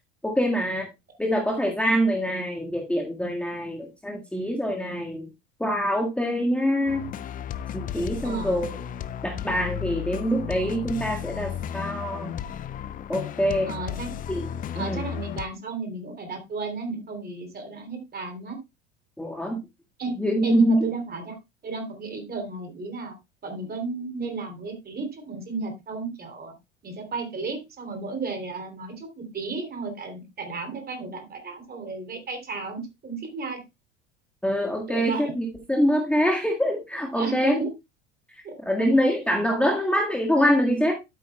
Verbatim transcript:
OK mà. Bây giờ có thời gian rồi này, địa điểm rồi này, trang trí rồi này, quà OK nhá. Chi phí xong rồi, đặt bàn thì đến lúc đấy chúng ta sẽ đặt sao? OK. Ờ, chắc thì ờ, chắc Ừm. là mình bàn xong thì mình cũng phải đặt luôn á, nếu không thì sợ lại hết bàn mất. Ủa? Ê, ê, Vậy nhưng mà tôi đang bảo nha, tôi đang có cái ý tưởng này, ý là bọn mình có nên làm một cái clip chúc mừng sinh nhật không? Kiểu mình sẽ quay clip xong rồi mỗi người à, nói chúc một tí, xong rồi cả cả đám sẽ quay một đoạn quả đám xong rồi vẫy tay chào chúc mừng sinh nhật Ừ, OK, kiểu chết vậy. nghĩ sướt mướt thế. OK. Ờ, đến đấy cảm động rớt nước mắt thì không ăn được thì chết.